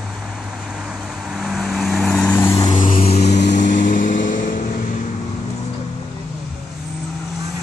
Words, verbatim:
(no speech)